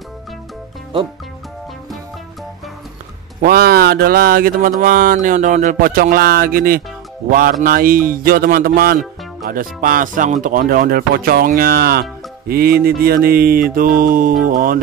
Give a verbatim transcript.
Up. Wah, ada lagi teman-teman, nih ondel-ondel pocong lagi nih, warna hijau teman-teman. Ada sepasang untuk ondel-ondel pocongnya. Ini dia nih tuh ondel